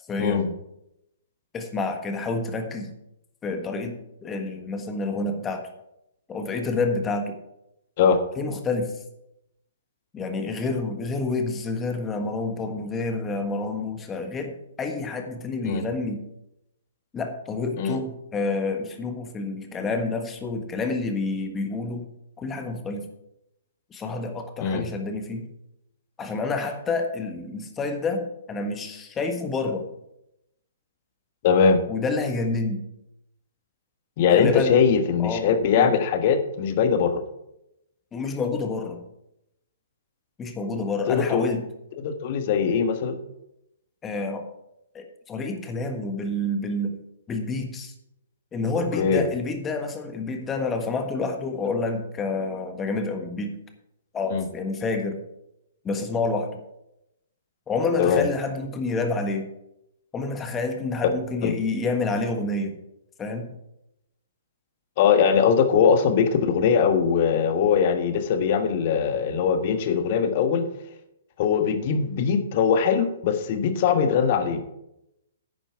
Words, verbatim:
فاهم. اسمع كده، حاول تركز في طريقة ال- مثلا الغنى بتاعته أو طريقة الراب بتاعته، اه. هتلاقيه مختلف. يعني غير غير ويجز، غير مروان بابلو، غير مروان موسى، غير أي حد تاني مم. بيغني. لا، مم. طريقته، آه، أسلوبه في الكلام نفسه، الكلام اللي بي بيقوله، كل حاجة مختلفة. بصراحة ده أكتر حاجة مم. شداني فيه. عشان أنا حتى الستايل ده أنا مش شايفه بره، تمام. وده اللي هيجنني يعني انت غالبا. شايف ان شهاب اه، بيعمل حاجات مش باينه بره؟ ومش موجودة بره، مش موجودة بره. أنا تقدر تقول حاولت. تقدر تقول لي زي ايه مثلا؟ آه طريقة كلامه بال بال بالبيتس. ان هو البيت ده اوكي. البيت ده مثلا البيت ده انا لو سمعته لوحده اقول لك آه ده جامد قوي البيت، اه مم. يعني فاجر. بس اسمعه لوحده، وعمر ما تخيل ان تمام. حد ممكن يراب عليه. عمر ما تخيلت ان حد ممكن ي- طب ي- يعمل عليه اغنية. فاهم. اه، يعني قصدك هو اصلا بيكتب الاغنيه، او آه، هو يعني لسه بيعمل آه، اللي هو بينشئ الاغنيه من الاول؟ هو بيجيب بيت هو حلو، بس البيت صعب يتغنى عليه.